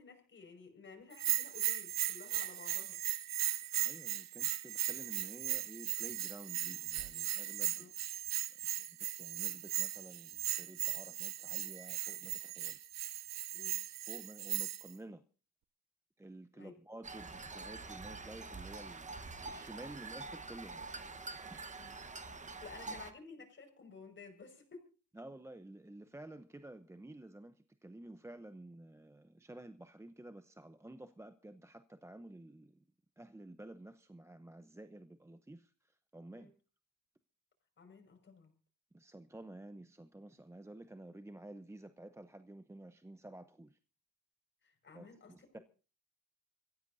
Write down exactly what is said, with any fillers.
هناك يعني نعملها احنا هنا اوتيل كلها على بعضها. ايوه ما كانش بتكلم ان هي ايه بلاي جراوند ليهم يعني اغلب اه بس يعني نسبة مثلا سوري الدعارة هناك عالية فوق ما تتخيل، أمم. فوق ما ومتقننة ايوه الكلابات والكافيهات والنايت لايف اللي هي الشمال من الاخر كله هناك. لا انا كان عاجبني هناك شويه كومباوندات بس. اه والله اللي اللي فعلا كده جميل زي ما انت بتتكلمي وفعلا آه، شبه البحرين كده بس على انضف بقى بجد، حتى تعامل ال- اهل البلد نفسه مع مع الزائر بيبقى لطيف. عمان أمم. عمان اه طبعا. السلطنه يعني السلطنه انا عايز اقول لك انا اوريدي معايا الفيزا بتاعتها لحد يوم اتنين وعشرين سبعة دخول. عمان بس اصلا. مست...